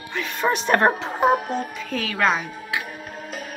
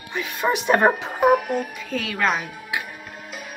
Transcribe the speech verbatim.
My first ever purple P rank.